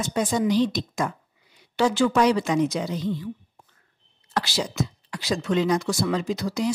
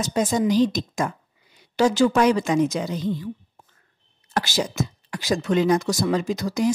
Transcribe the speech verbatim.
पैसा नहीं टिकता, तो आज जो उपाय बताने जा रही हूँ। अक्षत अक्षत भोलेनाथ को समर्पित होते हैं।